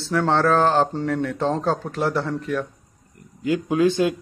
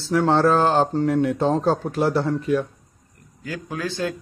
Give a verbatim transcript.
किसने मारा? आपने नेताओं का पुतला दहन किया। ये पुलिस एक